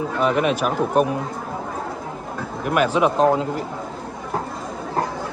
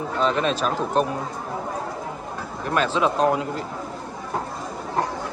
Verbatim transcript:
À, cái này tráng thủ công, cái mẹt rất là to nha quý vị.